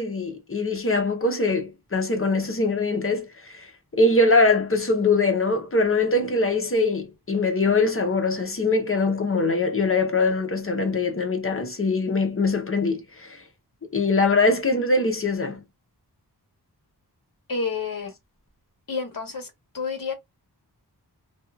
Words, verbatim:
y, y dije, ¿a poco se hace con estos ingredientes? Y yo la verdad pues dudé, ¿no? Pero el momento en que la hice y, y me dio el sabor, o sea, sí me quedó como la, yo la había probado en un restaurante vietnamita, sí me, me sorprendí. Y la verdad es que es muy deliciosa. Eh, y entonces tú dirías